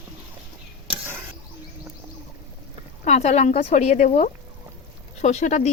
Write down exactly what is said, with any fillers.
কাঁচা লঙ্কা ছড়িয়ে দেব, সর্ষেটা